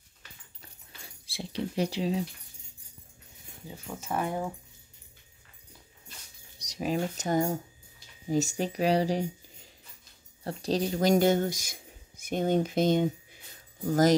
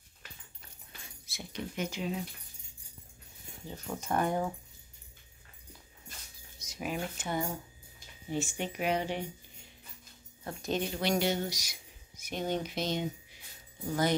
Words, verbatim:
Second bedroom. Beautiful tile. Ceramic tile. Nicely grouted. Updated windows. Ceiling fan. Light.